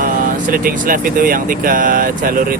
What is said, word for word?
uh, sliding slab itu yang tiga jalur itu.